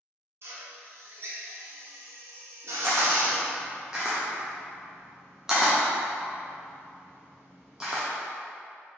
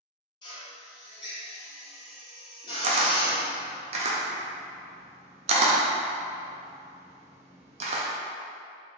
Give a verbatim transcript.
(no speech)